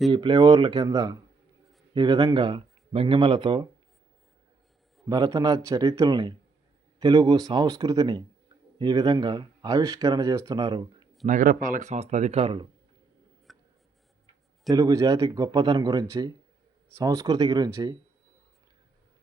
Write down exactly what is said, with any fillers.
ఈ ఫ్లైఓవర్ల కింద ఈ విధంగా భంగిమలతో భరతనాట్య రీతుల్ని, తెలుగు సంస్కృతిని ఈ విధంగా ఆవిష్కరణ చేస్తున్నారు నగరపాలక సంస్థ అధికారులు. తెలుగు జాతి గొప్పతనం గురించి, సంస్కృతి గురించి